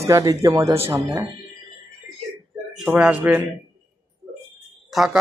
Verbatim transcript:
ঈদগাহ ময়দানের সামনে সবাই আসবেন থাকা